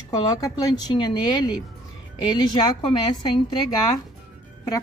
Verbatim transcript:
coloca a plantinha nele, ele já começa a entregar para